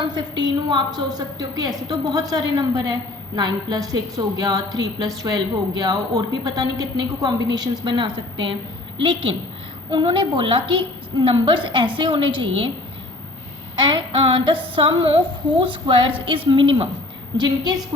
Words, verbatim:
Fifteen हो, आप सोच सकते हो कि ऐसे तो बहुत सारे नंबर है, नाइन प्लस सिक्स हो गया, थ्री प्लस ट्वेल्व हो गया, और भी पता नहीं कितने को कॉम्बिनेशंस बना सकते हैं। लेकिन उन्होंने बोला कि नंबर्स ऐसे होने चाहिए and the some of who squares is minimum, जिनके